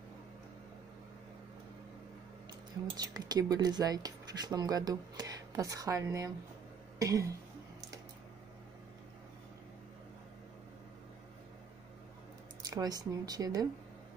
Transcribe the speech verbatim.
Вот еще какие были зайки в прошлом году, пасхальные. Класснючие, да?